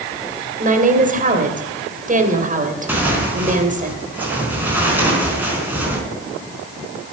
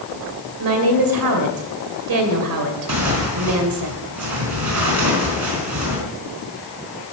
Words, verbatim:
My name is Howitt, Daniel Howitt, the man said.